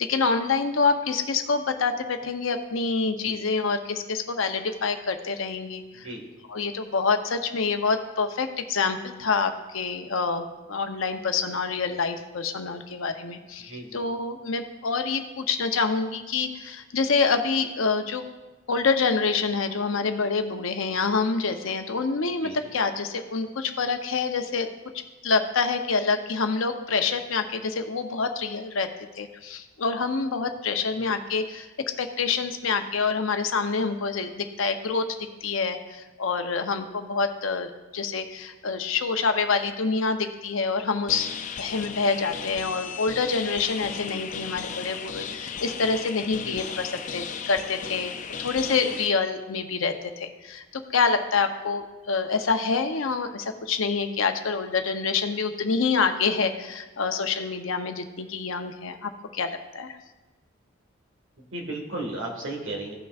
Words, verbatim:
लेकिन ऑनलाइन तो आप किस-किस को बताते बैठेंगे अपनी चीज़ें और किस-किस को वैलिडिफाई करते रहेंगे। जी। तो ये तो बहुत सच में ये बहुत परफेक्ट एग्जाम्पल था आपके ऑनलाइन पर्सोना और रियल लाइफ पर्सोना के बारे में। जी। तो मैं और ये पूछना चाहूंगी कि जैसे अभी अ, जो ओल्डर जनरेशन है जो हमारे बड़े बूढ़े हैं या हम जैसे हैं तो उनमें जी। मतलब क्या जैसे उन कुछ फर्क है जैसे कुछ लगता है कि अलग कि हम लोग प्रेशर में आके जैसे वो बहुत रियल रहते थे और हम बहुत प्रेशर में आके एक्सपेक्टेशंस में आके और हमारे सामने हमको ऐसे दिखता है ग्रोथ दिखती है और हमको बहुत अ, जैसे अ, शोर-शराबे वाली दुनिया दिखती है और हम उस बह में बह जाते हैं और ओल्डर जनरेशन ऐसे नहीं थी हमारे बड़े-बूढ़े इस तरह से नहीं बिहेव कर सकते करते थे, थोड़े से रियल में भी रहते थे। तो क्या लगता है आपको अ, ऐसा है या ऐसा कुछ नहीं है कि आजकल ओल्डर जनरेशन भी उतनी ही आगे है अ, सोशल मीडिया में जितनी कि यंग है? आपको क्या लगता है? जी, बिल्कुल, आप सही कह रही हैं।